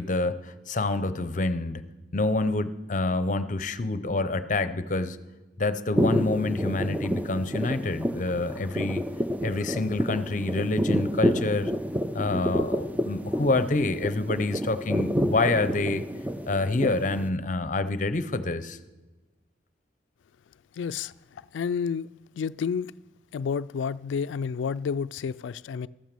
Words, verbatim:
the sound of the wind. No one would uh, want to shoot or attack, because that's the one moment humanity becomes united. Uh, every every single country, religion, culture. Uh, who are they? Everybody is talking. Why are they uh, here? And uh, are we ready for this? Yes, and you think about what they, I mean, what they would say first. I mean,